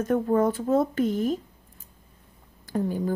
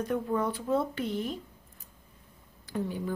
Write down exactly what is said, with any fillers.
the world will be. Let me move